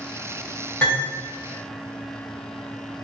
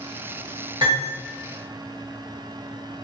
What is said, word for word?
(no speech)